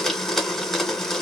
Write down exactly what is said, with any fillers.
(no speech)